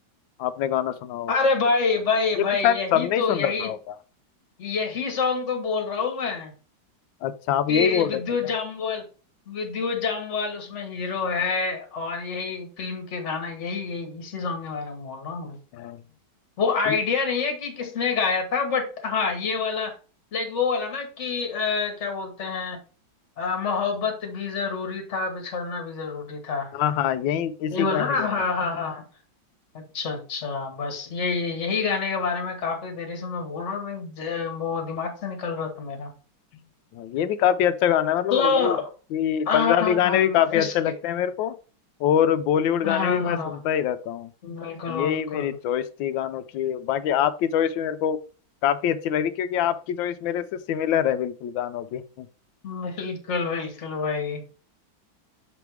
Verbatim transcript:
आपने गाना सुना होगा। अरे भाई भाई ये तो भाई, शायद यही सबने ही तो सुन यही रखा होगा। यही सॉन्ग तो बोल रहा हूँ मैं अच्छा, आप यही कि बोल रहे थे विद्युत क्या? जामवाल, विद्युत जामवाल उसमें हीरो है, और यही फिल्म के गाना, यही यही इसी सॉन्ग के बारे में बोल रहा हूँ मैं। हाँ। वो आइडिया नहीं है कि किसने गाया था, बट हाँ ये वाला, लाइक वो वाला ना कि अ, क्या बोलते हैं, अ, मोहब्बत भी जरूरी था, बिछड़ना भी जरूरी था। हाँ हाँ, यही ये इसी वाला गाने ना, के बारे हाँ में। हाँ हाँ। अच्छा अच्छा, बस यही यही गाने के बारे में काफी देरी से मैं बोल रहा हूँ, मैं ज- वो दिमाग से निकल रहा था मेरा। हाँ, ये भी काफी अच्छा गाना है, मतलब वही तो कि पंजाबी गाने भी हाँ काफी अच्छे इसके, लगते हैं मेरे को। और बॉलीवुड गाने भी हाँ मैं सुनता हाँ ही रहता हूँ। बिल्कुल यही बिल्कुल। मेरी चॉइस थी गानों की। बाकी आपकी चॉइस भी मेरे को काफी अच्छी लगी, क्योंकि आपकी चॉइस मेरे से सिमिलर है बिल्कुल गानों की। बिल्कुल बिल्कुल भाई।